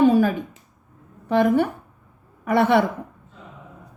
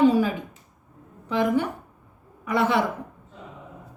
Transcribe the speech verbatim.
முன்னாடி பாருங்கள், அழகாக இருக்கும்.